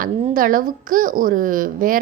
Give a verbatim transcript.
அந்த அளவுக்கு ஒரு வேற